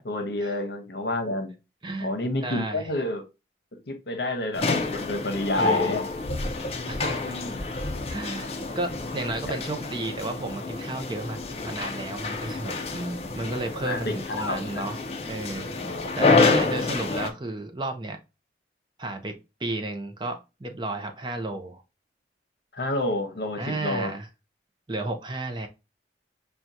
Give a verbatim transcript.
ตัวดีเลยเขาว่ากันอ๋อนี่ไม่กินก็คือสกิปไปได้เลยแบบโดยปริยายก็อย่างน้อยก็เป็นโชคดีแต่ว่าผมมากินข้าวเยอะมามานานแล้วมันก็เลยเพิ่มติ่งตรงนั้นเนาะแต่โดยสรุปแล้วคือรอบเนี้ยผ่านไปปีหนึ่งก็เรียบร้อยครับห้าโลห้าโลโลสิบโลเหลือหกห้าแล้ว